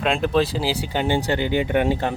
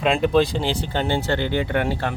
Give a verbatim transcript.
front position AC condenser radiator అన్ని